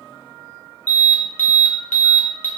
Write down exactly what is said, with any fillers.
(no speech)